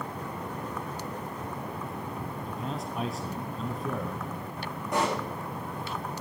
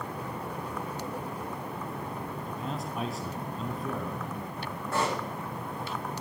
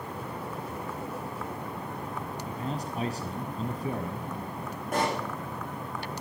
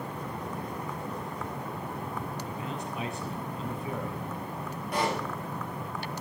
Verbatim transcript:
Past Iceland and the ferry.